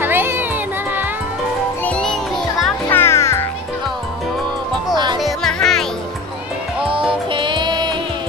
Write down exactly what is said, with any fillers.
ไม่นะคะลิลลี่มีบล็อกตายโอ้บล็อกตายซื้อมาให้โอเค